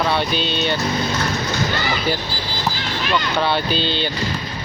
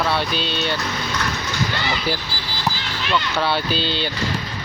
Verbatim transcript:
ក្រោយទៀតលាក់មកទៀតមកក្រោយទៀត